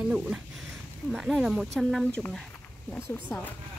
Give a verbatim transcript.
nụ này. Mã này là một trăm năm mươi ngàn. Mã số sáu.